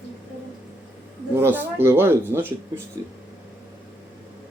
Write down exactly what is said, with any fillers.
Ну, раз впливають, значить пусті.